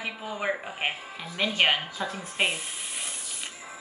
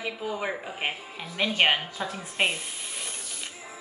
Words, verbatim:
People were okay. And Minhyun touching his face.